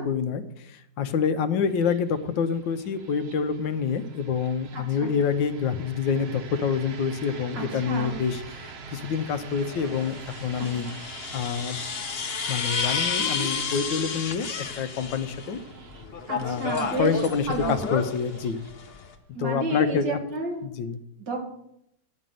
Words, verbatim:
করি নয়। আসলে আমিও এর আগে দক্ষতা অর্জন করেছি ওয়েব ডেভেলপমেন্ট নিয়ে এবং আমিও আচ্ছা। এর আগে গ্রাফিক্স ডিজাইনের দক্ষতা অর্জন করেছি এবং এটা আচ্ছা। নিয়ে বেশ কিছুদিন কাজ করেছি এবং এখন আমি আ মানে রানিং আমি ওয়েব ডেভেলপমেন্ট নিয়ে একটা কোম্পানির সাথে আ আচ্ছা, বেশ ফরেন কোম্পানির সাথে ভালো। কাজ করেছি। জি। তো মানে আপনার এই যে ক্ষেত আপনার জি। দক